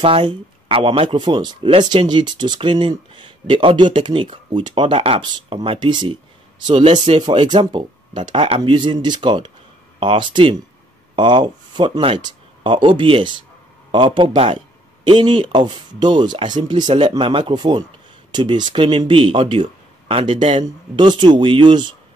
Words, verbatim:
our microphones. Let's change it to screening the audio technique with other apps on my P C. So let's say, for example, that I am using Discord or Steam or Fortnite or O B S or PogBuy. Any of those, I simply select my microphone to be Screaming Bee audio, and then those two will use